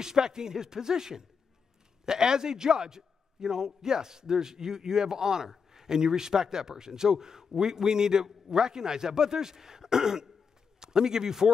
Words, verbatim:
respecting his position. As a judge, you know, yes, there's you you have honor and you respect that person. So we, we need to recognize that. But there's, let me give you four